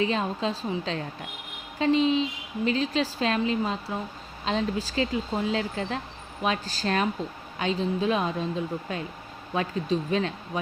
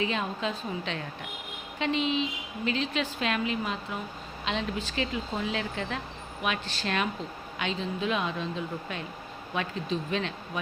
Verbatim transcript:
పెరిగే అవకాశం ఉంటాయట. కానీ మిడిల్ క్లాస్ ఫ్యామిలీ మాత్రం అలాంటి బిస్కెట్లు కొనలేరు కదా. వాటి షాంపూ ఐదు వందలు ఆరు వందల రూపాయలు, వాటికి దువ్వెన